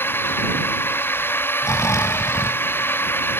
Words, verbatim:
(no speech)